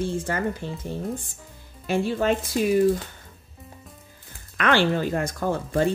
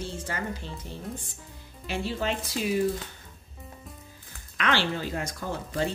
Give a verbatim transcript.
these diamond paintings and you like to, I don't even know what you guys call it, buddy